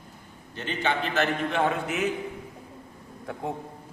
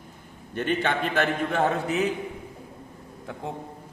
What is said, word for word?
Jadi kaki tadi juga harus ditekuk.